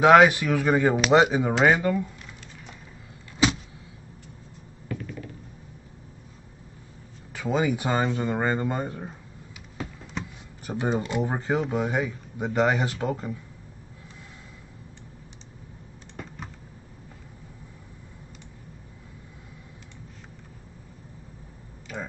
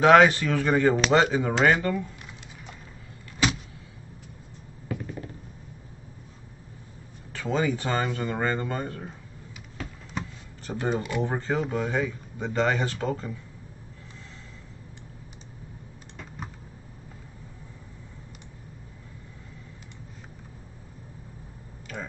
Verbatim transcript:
Guys, see who's going to get wet in the random. twenty times in the randomizer. It's a bit of overkill, but hey, the die has spoken.